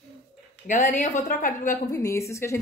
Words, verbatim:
Galerinha, eu vou trocar de lugar com o Vinícius, que a gente